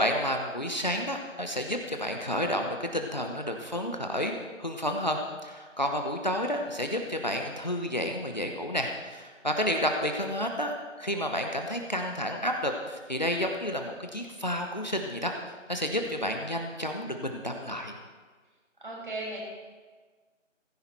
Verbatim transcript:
Bạn làm buổi sáng đó, nó sẽ giúp cho bạn khởi động được cái tinh thần nó được phấn khởi, hưng phấn hơn. Còn vào buổi tối đó sẽ giúp cho bạn thư giãn và dễ ngủ nè. Và cái điều đặc biệt hơn hết đó, khi mà bạn cảm thấy căng thẳng, áp lực thì đây giống như là một cái chiếc phao cứu sinh gì đó, nó sẽ giúp cho bạn nhanh chóng được bình tâm lại. OK nè.